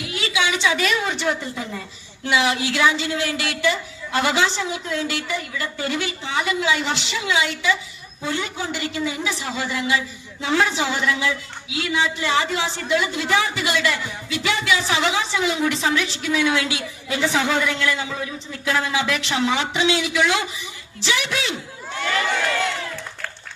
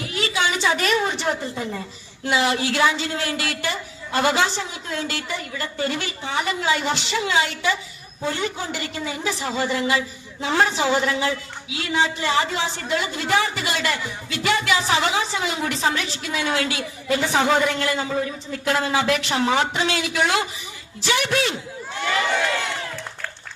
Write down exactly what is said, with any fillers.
ഈ കാണിച്ച അതേ ഊർജ്ജത്തിൽ തന്നെ ഈ ഗ്രാന്റിന് വേണ്ടിയിട്ട്, അവകാശങ്ങൾക്ക് വേണ്ടിയിട്ട് ഇവിടെ തെരുവിൽ കാലങ്ങളായി വർഷങ്ങളായിട്ട് പൊരുതിക്കൊണ്ടിരിക്കുന്ന എന്റെ സഹോദരങ്ങൾ, നമ്മുടെ സഹോദരങ്ങൾ, ഈ നാട്ടിലെ ആദിവാസി ദളിത് വിദ്യാർത്ഥികളുടെ വിദ്യാഭ്യാസ അവകാശങ്ങളും കൂടി സംരക്ഷിക്കുന്നതിന് വേണ്ടി എന്റെ സഹോദരങ്ങളെ നമ്മൾ ഒരുമിച്ച് നിൽക്കണമെന്ന അപേക്ഷ മാത്രമേ എനിക്കുള്ളൂ. ജയ് ഭീം.